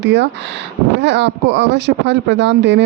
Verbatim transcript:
दिया वह आपको अवश्य फल प्रदान देने